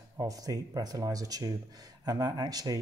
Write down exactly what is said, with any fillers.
of the breathalyzer tube, and that actually